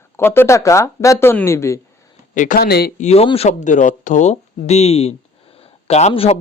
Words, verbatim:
কত টাকা বেতন নিবে। এখানে ইয়ম শব্দের অর্থ দিন, কাম শব্দ